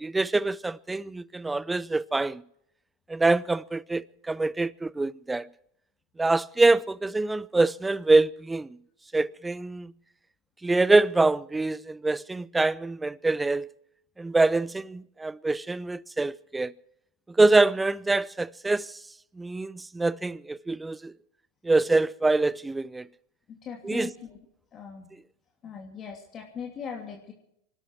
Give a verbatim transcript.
Leadership is something you can always refine, and I'm committed committed to doing that. Lastly, I'm focusing on personal well-being, settling clearer boundaries, investing time in mental health, and balancing ambition with self-care. Because I've learned that success means nothing if you lose yourself while achieving it. These, Definitely. Uh, uh, yes, definitely, I would agree.